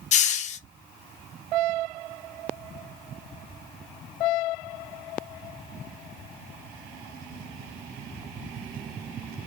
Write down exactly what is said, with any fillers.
(no speech)